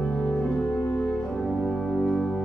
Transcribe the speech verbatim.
(no speech)